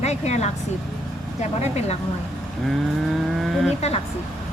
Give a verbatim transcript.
ได้แค่หลักสิบแต่บ่ได้เป็นหลักหน่วยคือมีแต่หลักสิบ